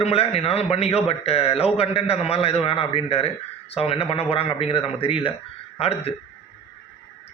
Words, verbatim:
விரும்பலை, நீ நானும் பண்ணிக்கோ, பட் லவ் கண்டென்ட் அந்த மாதிரிலாம் எதுவும் வேணாம் அப்படின்ட்டாரு. ஸோ அவங்க என்ன பண்ண போகிறாங்க அப்படிங்கிறது நமக்கு தெரியல. அடுத்து